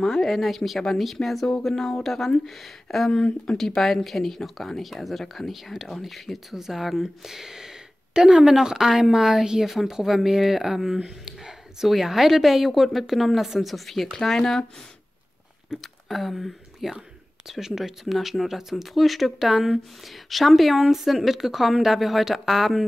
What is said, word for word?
Mal erinnere ich mich aber nicht mehr so genau daran. Ähm, und die beiden kenne ich noch gar nicht. Also da kann ich halt auch nicht viel zu sagen. Dann haben wir noch einmal hier von Provamil ähm, Soja-Heidelbeer-Joghurt mitgenommen. Das sind so vier kleine. Ähm, ja, zwischendurch zum Naschen oder zum Frühstück dann. Champignons sind mitgekommen, da wir heute Abend